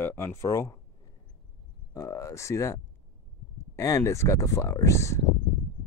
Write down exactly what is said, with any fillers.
uh, unfurl. Uh, see that? And it's got the flowers.